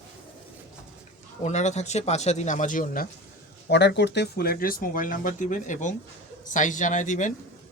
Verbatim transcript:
ওড়নাটা থাকছে পাঁচ হাতি নামাজি ওড়না। অর্ডার করতে ফুল অ্যাড্রেস, মোবাইল নাম্বার দিবেন এবং সাইজ জানাই দিবেন।